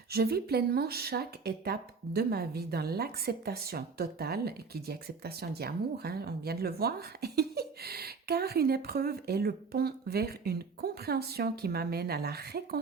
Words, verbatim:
Je vis pleinement chaque étape de ma vie dans l'acceptation totale, et qui dit acceptation dit amour, hein, on vient de le voir, car une épreuve est le pont vers une compréhension qui m'amène à la réconciliation